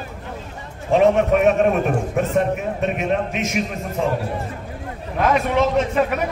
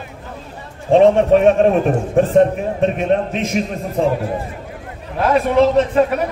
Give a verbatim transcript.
Palonlar poyga qarab o'tirib, bir sarka, bir gilam besh yuz ming so'm sog'ib beradi. Ha, so'roq beksa qiling.